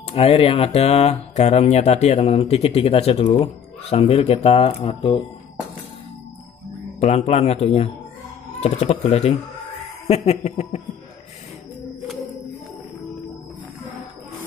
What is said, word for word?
air yang ada garamnya tadi ya teman-teman, dikit-dikit aja dulu sambil kita aduk pelan-pelan ngaduknya, cepet-cepet boleh ding.